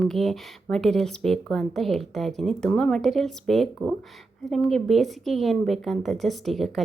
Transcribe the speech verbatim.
ನಿಮಗೆ ಮಟೀರಿಯಲ್ಸ್ ಬೇಕು ಅಂತ ಹೇಳ್ತಾ ಇದ್ದೀನಿ. ತುಂಬ ಮಟೀರಿಯಲ್ಸ್ ಬೇಕು, ಆದರೆ ನಿಮಗೆ ಬೇಸಿಕ್ಕಿಗೆ ಏನು ಬೇಕಂತ ಜಸ್ಟ್ ಈಗ ಕಲಿ